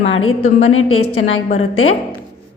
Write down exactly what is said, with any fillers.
ಮಾಡಿ ತುಂಬಾ ಟೇಸ್ಟ್ ಚೆನ್ನಾಗಿ ಬರುತ್ತೆ.